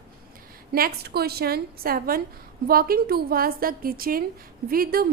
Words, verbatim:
Next question seven. Walking towards the kitchen with